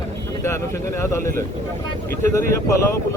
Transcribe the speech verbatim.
त्या अनुषंगाने आज आलेलं आहे. इथे जरी या पलावा